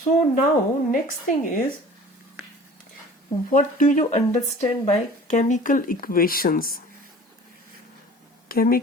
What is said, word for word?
So now next thing is, what do you understand by chemical equations? Chemical